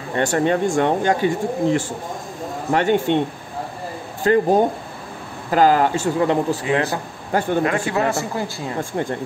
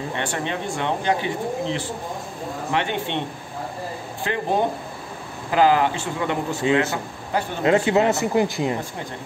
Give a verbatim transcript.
Essa é a minha visão e acredito nisso. Mas enfim, freio bom para estrutura da motocicleta. Pra estrutura da motocicleta. Ela que vai na cinquentinha. Na cinquentinha.